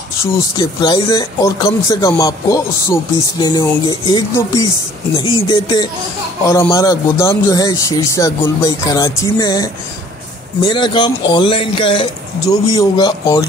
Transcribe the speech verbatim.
Shoes के price हैं और कम से कम आपको सौ पीस लेने होंगे, एक दो पीस नहीं देते। और हमारा गोदाम जो है शेरशाह गुलबई कराची में है। मेरा काम ऑनलाइन का है, जो भी होगा ऑर्डर